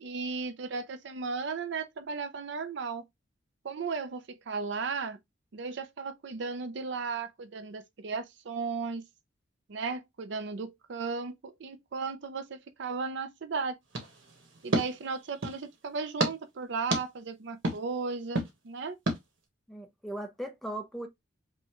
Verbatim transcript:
e durante a semana, né, trabalhava normal. Como eu vou ficar lá, daí eu já ficava cuidando de lá, cuidando das criações, né, cuidando do campo, enquanto você ficava na cidade. E daí, final de semana, a gente ficava junta por lá, fazer alguma coisa, né? É, eu até topo